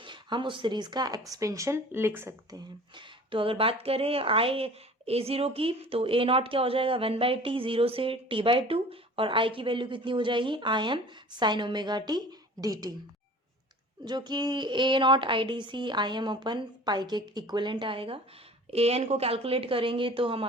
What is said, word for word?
हम उस सीरीज़ का एक्सपेंशन लिख सकते हैं। तो अगर बात करें आई ए ज़ीरो की, तो ए नॉट क्या हो जाएगा, वन बाई टी, ज़ीरो से टी बाई टू, और आई की वैल्यू कितनी हो जाएगी, I am sine omega T D T, जो कि ए not I D C I M upon पाई के इक्वलेंट आएगा। ए एन को कैलकुलेट करेंगे तो हमारा